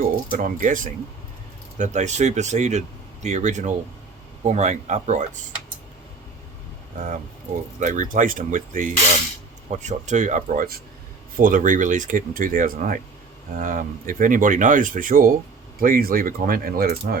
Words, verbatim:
but I'm guessing that they superseded the original Boomerang uprights, um, or they replaced them with the um, Hot Shot two uprights for the re-release kit in two thousand eight. Um, if anybody knows for sure, please leave a comment and let us know.